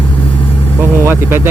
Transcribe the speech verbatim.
บ่ฮู้ว่าสิเป็น